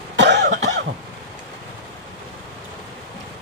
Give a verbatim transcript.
(no speech)